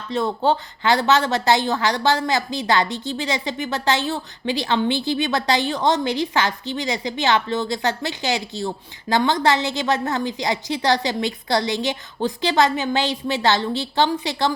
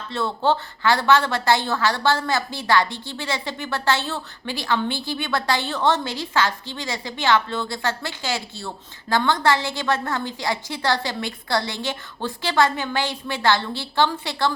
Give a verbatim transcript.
आप लोगों को हर बार बताई हूँ। हर बार मैं अपनी दादी की भी रेसिपी बताई हूँ, मेरी अम्मी की भी बताई हूँ और मेरी सास की भी रेसिपी आप लोगों के साथ में शेयर की हूँ। नमक डालने के बाद में हम इसे अच्छी तरह से मिक्स कर लेंगे। उसके बाद में मैं इसमें डालूंगी कम से कम